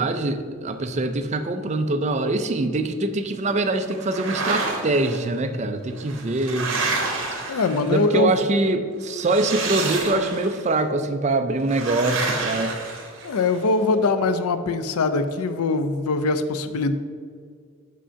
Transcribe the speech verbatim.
a pessoa ia ter que ficar comprando toda hora. E sim, tem que, tem que, na verdade, tem que fazer uma estratégia, né, cara? Tem que ver. É, mano, porque eu... eu acho que só esse produto eu acho meio fraco, assim, pra abrir um negócio. Né? É, eu vou, vou dar mais uma pensada aqui, vou, vou ver as possibilidades.